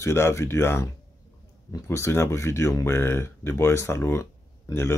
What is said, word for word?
to that video and post another video where the boys salute nyele